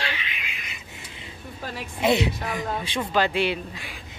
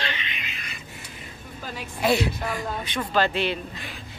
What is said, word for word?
نشوف بعدين.